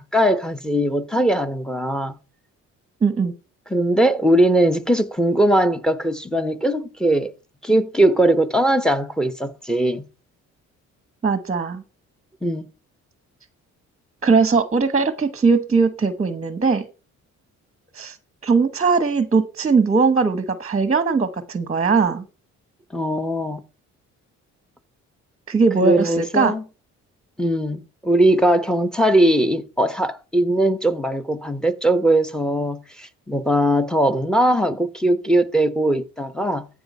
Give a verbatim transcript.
가까이 가지 못하게 하는 거야. 응, 응. 근데 우리는 이제 계속 궁금하니까 그 주변을 계속 이렇게 기웃기웃거리고 떠나지 않고 있었지. 맞아. 응, 그래서 우리가 이렇게 기웃기웃대고 있는데, 경찰이 놓친 무언가를 우리가 발견한 것 같은 거야. 어, 그게 뭐였을까? 그래서, 음, 우리가 경찰이 이- 어, 사, 있는 쪽 말고 반대쪽에서 뭐가 더 없나 하고 기웃기웃대고 있다가